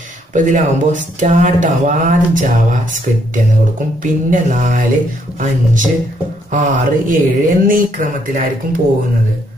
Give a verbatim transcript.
അപ്പോൾ ഇതിലാവുമ്പോൾ സ്റ്റാർട്ട് ആവുക ആദ്യം ജാവാസ്ക്രിപ്റ്റ് എന്ന് കൊടുക്കും, പിന്നെ നാല് അഞ്ച് ആറ് ഏഴ് എന്നീ ക്രമത്തിലായിരിക്കും പോകുന്നത്.